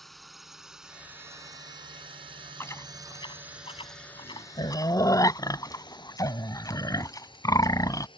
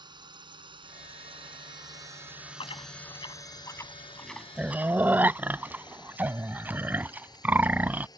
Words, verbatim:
(no speech)